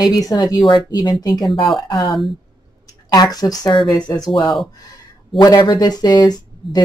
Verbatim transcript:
Maybe some of you are even thinking about um, acts of service as well. Whatever this is,